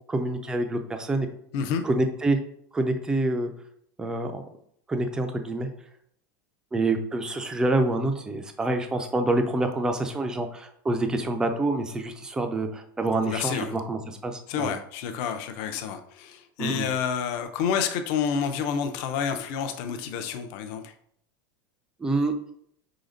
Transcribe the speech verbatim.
communiquer avec l'autre personne et Mmh mh. connecter connecter, heu heu, en «connecter» entre guillemets. Mais que ce sujet-là ou un autre, c'est c'est pareil, je pense, enfin, dans les premières conversations, les gens posent des questions bateau, mais c'est juste histoire de d'avoir un Converser, échange et ouais. de voir comment ça se passe. C'est Ouais. vrai, je suis d'accord je suis d'accord avec ça, ouais. Et Mmh mh. heu, comment est-ce que ton environnement de travail influence ta motivation, par exemple? Mmh.